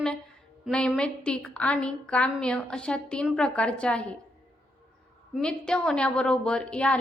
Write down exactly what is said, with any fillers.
नैमित्तिक आणि काम्य अशा तीन प्रकारच्या आहे. नित्य होण्याबरोबर या